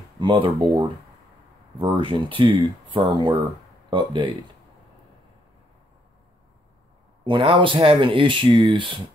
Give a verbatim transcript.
motherboard version two firmware updated. When I was having issues